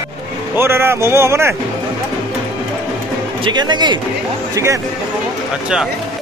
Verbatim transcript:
Oh দাদা মমো হ'বনে? Chicken নেকি? চিকেন আচ্ছা